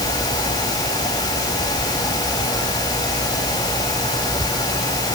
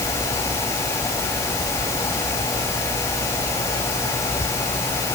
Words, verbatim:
(no speech)